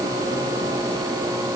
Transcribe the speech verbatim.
(no speech)